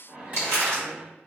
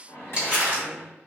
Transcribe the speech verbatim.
(no speech)